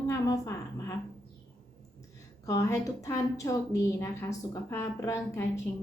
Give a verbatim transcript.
งามมาฝากนะคะขอให้ทุกท่านโชคดีนะคะสุขภาพร่างกายแข็ง